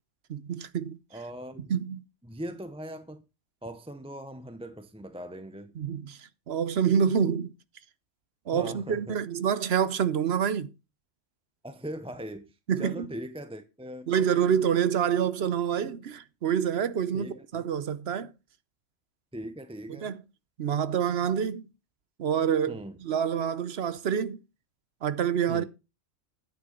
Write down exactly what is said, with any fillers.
आ, ये तो भाई आप ऑप्शन दो, हम हंड्रेड परसेंट बता देंगे। ऑप्शन दो। ऑप्शन फिर तो हाँ। इस बार छह ऑप्शन दूंगा भाई। अरे भाई, चलो ठीक है, देखते हैं। कोई जरूरी थोड़ी है चार ही ऑप्शन हो भाई। क्विज है, क्विज में ठीक है, कौन सा ठीक भी हो सकता है। ठीक है, ठीक ठीक है। है। महात्मा गांधी, और हम्म। लाल बहादुर शास्त्री, अटल बिहारी, हम्म।